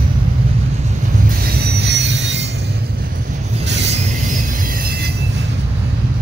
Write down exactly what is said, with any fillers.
(no speech)